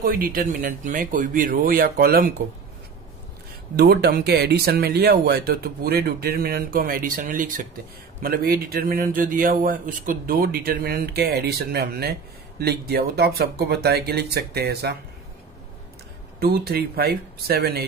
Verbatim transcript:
कोई डिटरमिनेंट में कोई भी रो या कॉलम को दो टर्म के एडिशन में लिया हुआ है तो, तो पूरे डिटरमिनेंट को हम एडिशन में लिख सकते हैं। मतलब ये डिटरमिनेंट जो दिया हुआ है उसको दो डिटरमिनेंट के एडिशन में हमने लिख दिया। वो तो आप सबको पता है कि लिख सकते हैं ऐसा to three five seven eight